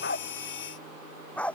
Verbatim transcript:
(no speech)